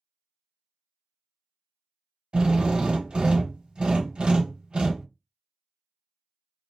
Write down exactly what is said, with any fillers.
(no speech)